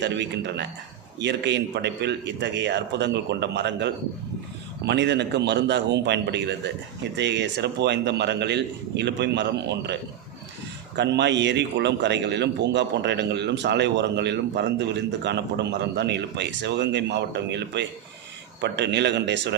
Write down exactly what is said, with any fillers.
தருவிக்கின்றன. இயற்கையின் படைப்பில் இத்தகைய அற்புதங்கள் கொண்ட மரங்கள் மனிதனுக்கு மருந்தாகவும் பயன்படுகிறது. இத்தகைய சிறப்பு வாய்ந்த மரங்களில் இலுப்பை மரம் ஒன்று. கண்மாய், ஏரி, குளம் கரைகளிலும் பூங்கா போன்ற இடங்களிலும் சாலை ஓரங்களிலும் பறந்து விரிந்து காணப்படும் மரம்தான் இலுப்பை. சிவகங்கை மாவட்டம் இலுப்பை பட்டு நீலகண்டேஸ்வரர்